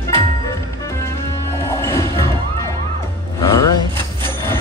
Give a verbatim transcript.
All right.